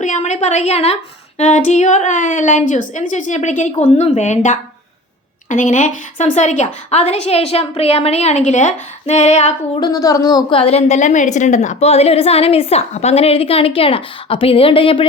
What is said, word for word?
പ്രിയാമണി പറയുകയാണ് tea or lime juice എന്ന് ചോദിച്ചു കഴിഞ്ഞപ്പോഴേക്കും എനിക്കൊന്നും വേണ്ട എന്നിങ്ങനെ സംസാരിക്കുക. അതിനുശേഷം പ്രിയാമണിയാണെങ്കിൽ നേരെ ആ കൂടൊന്ന് തുറന്ന് നോക്കുക അതിലെന്തെല്ലാം മേടിച്ചിട്ടുണ്ടെന്ന്. അപ്പോൾ അതിലൊരു സാധനം മിസ്സാണ്. അപ്പോൾ അങ്ങനെ എഴുതി കാണിക്കുകയാണ്. അപ്പോൾ ഇത് കണ്ടു കഴിഞ്ഞപ്പോൾ